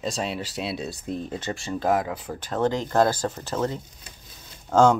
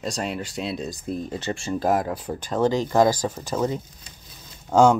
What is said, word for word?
as I understand, is the Egyptian god of fertility, goddess of fertility. Um,